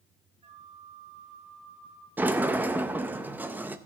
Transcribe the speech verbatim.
(no speech)